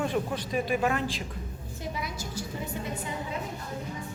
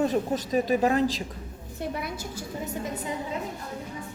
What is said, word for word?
Що коштує той баранчик? Цей баранчик чотириста п'ятдесят гривень, але